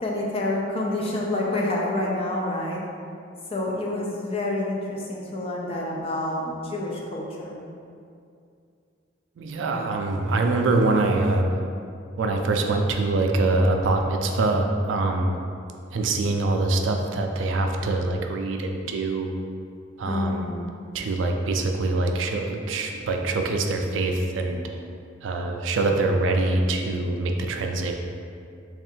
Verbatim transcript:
sanitary conditions like we have right now, right? So it was very interesting to learn that about Jewish culture. Yeah, um, I remember when I uh, when I first went to like a, a bat mitzvah, um, and seeing all the stuff that they have to like read and do, um, Mm-hmm. to like basically like show, sh- like showcase their faith and uh, show that they're ready to make the transition